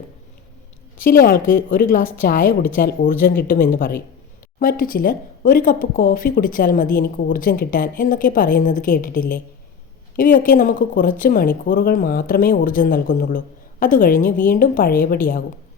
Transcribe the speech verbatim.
ചില ആൾക്ക് ഒരു ഗ്ലാസ് ചായ കുടിച്ചാൽ ഊർജം കിട്ടുമെന്ന് പറയും. മറ്റു ചിലർ ഒരു കപ്പ് കോഫി കുടിച്ചാൽ മതി എനിക്ക് ഊർജം കിട്ടാൻ എന്നൊക്കെ പറയുന്നത് കേട്ടിട്ടില്ലേ? ഇവയൊക്കെ നമുക്ക് കുറച്ച് മണിക്കൂറുകൾ മാത്രമേ ഊർജം നൽകുന്നുള്ളൂ. അത് കഴിഞ്ഞ് വീണ്ടും പഴയപടിയാകും.